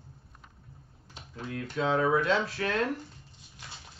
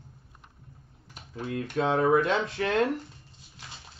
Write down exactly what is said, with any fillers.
We've got a redemption